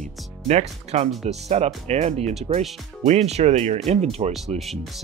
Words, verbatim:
needs. Next comes the setup and the integration. We ensure that your inventory solution